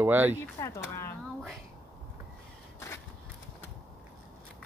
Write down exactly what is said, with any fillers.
away. Move your pedal around.